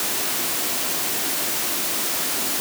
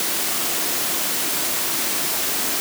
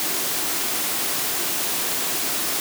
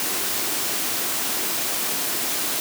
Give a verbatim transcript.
(no speech)